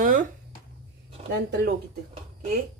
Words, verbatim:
dan telur kita. Okey.